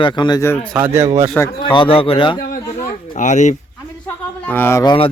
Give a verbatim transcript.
এখন এই যে সাদিয়া বাসা খাওয়া দাওয়া করে আরিফ রওনা